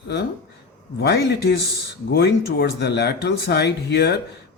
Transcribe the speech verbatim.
uh, while it is going towards the lateral side here,